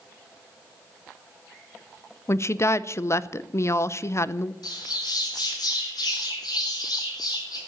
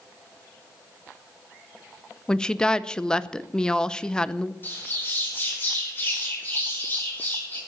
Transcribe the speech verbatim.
When she died, she left me all she had in the world.